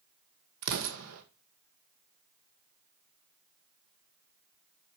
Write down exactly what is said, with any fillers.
(no speech)